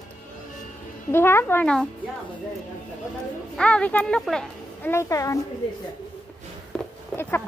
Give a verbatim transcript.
They have or no? Yeah, but there is. Ah, we can look la later on. What is this? It's a